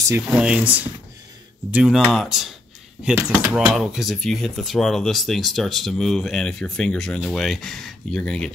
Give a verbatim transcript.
Seaplanes, do not hit the throttle, because if you hit the throttle, this thing starts to move, and if your fingers are in the way, you're going to get